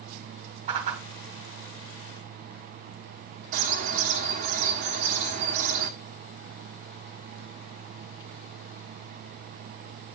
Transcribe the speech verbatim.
(no speech)